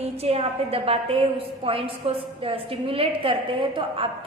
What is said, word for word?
नीचे यहाँ पे दबाते हैं, उस पॉइंट्स को स्टिमुलेट करते हैं, तो आप